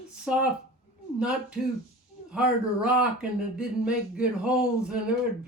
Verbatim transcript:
soft, not too hard to rock, and it didn't make good holes, and it would